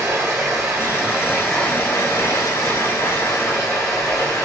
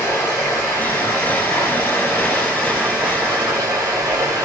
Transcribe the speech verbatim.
(no speech)